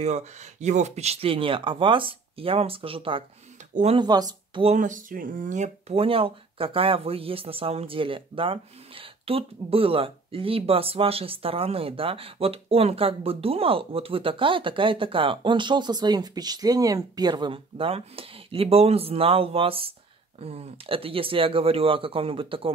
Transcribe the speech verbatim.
его впечатление о вас, я вам скажу так. Он вас полностью не понял, какая вы есть на самом деле, да. Тут было либо с вашей стороны, да, вот он как бы думал, вот вы такая, такая, такая. Он шел со своим впечатлением первым, да. Либо он знал вас, это если я говорю о каком-нибудь таком